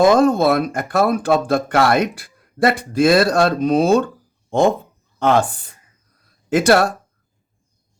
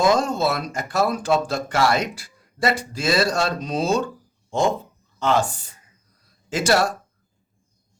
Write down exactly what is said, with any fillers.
all on account of the kite that there are more of us. এটা